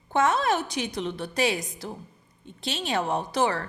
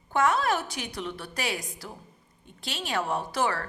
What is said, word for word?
Qual é o título do texto? E quem é o autor?